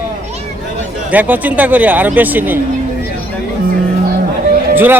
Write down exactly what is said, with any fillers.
দেখো চিন্তা করি আরো বেশি নেই জোড়া